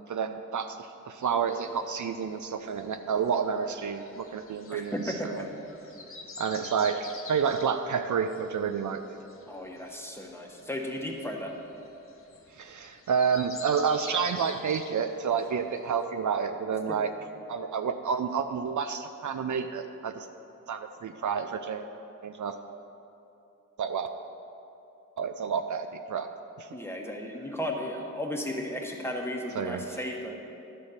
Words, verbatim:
for the, that's the, the flour, it's got seasoning and stuff in it, and a lot of M S G, looking at the ingredients. And it's like, very like black peppery, which I really like. Oh yeah, that's so nice. So do you deep fry that? Um, I, I was trying to like bake it to like be a bit healthy about it, but then like, I, I went on, on the last time I made it, I just decided to deep fry it for a change, and I was like, wow. Oh, it's a lot better deep fried. Yeah, exactly. You can't, obviously the extra calories would be nice to save, but